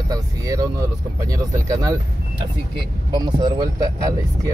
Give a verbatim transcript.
Si era uno de los compañeros del canal, así que vamos a dar vuelta a la izquierda.